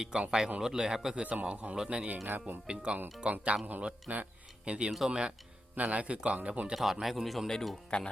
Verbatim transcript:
กล่องไฟของรถเลยครับก็คือสมองของรถนั่นเองนะครับผมเป็นกล่องกล่องจำของรถนะเห็นสีส้มไหมฮะนั่นแหละคือกล่องเดี๋ยวผมจะถอดมาให้คุณผู้ชมได้ดูกันนะ